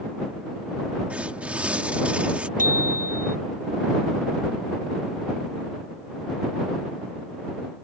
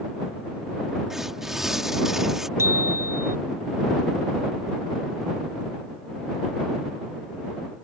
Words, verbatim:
(no speech)